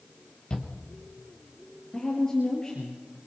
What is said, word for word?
I haven't a notion.